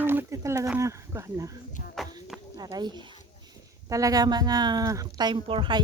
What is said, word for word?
Mati talaga nga kuan na. Aray. Talaga mga time for high